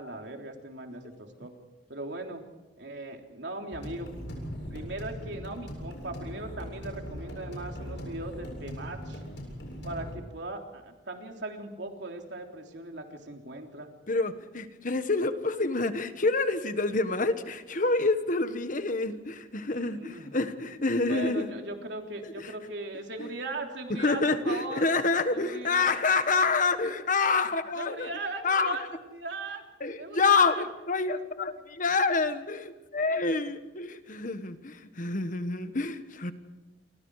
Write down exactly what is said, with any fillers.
A la verga, este man ya se tostó. Pero bueno, eh, no, mi amigo. Primero es que, no, mi compa. Primero también le recomiendo además unos videos de Temach para que pueda también salir un poco de esta depresión en la que se encuentra. Pero, pero esa es la próxima. Yo no necesito el Temach. Yo voy a estar bien. Bueno, yo, yo creo que, yo creo que seguridad, seguridad, por favor. Seguridad, seguridad, seguridad. Yo voy a estar bien. Sí.